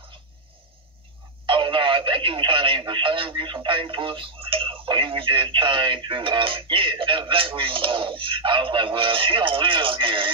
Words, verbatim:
Oh, no, I think he was trying to either serve you some papers, or he was just trying to, uh, yeah, that's exactly what he was doing. I was like, well, she don't live here.